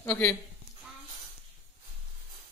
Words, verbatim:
Okay.